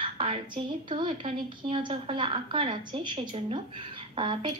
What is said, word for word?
আর যেহেতু এখানে ঘি অজা ফলা আকার আছে সেজন্য পেট